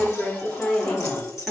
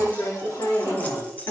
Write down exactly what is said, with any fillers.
It's right beside him.